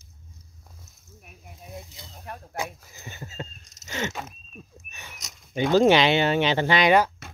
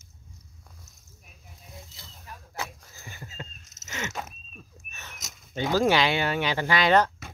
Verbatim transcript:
Thì bứng ngày ngày thành hai đó.